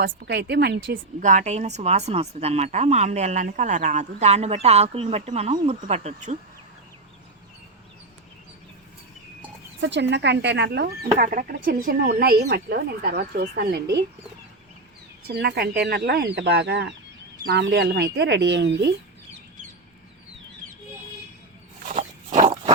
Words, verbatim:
పసుపుకి అయితే మంచి ఘాటైన సువాసన వస్తుంది అనమాట. మామిడి అల్లానికి అలా రాదు. దాన్ని బట్టి ఆకులను బట్టి మనం గుర్తుపట్టవచ్చు. సో చిన్న కంటైనర్లో ఇంకా అక్కడక్కడ చిన్న చిన్న ఉన్నాయి మట్టిలో, నేను తర్వాత చూస్తానులేండి. చిన్న కంటైనర్లో ఇంత బాగా మామిడి అల్లం అయితే రెడీ అయింది.